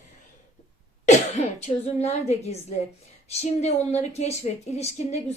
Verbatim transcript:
Çözümler de gizli. Şimdi onları keşfet. İlişkinde güzel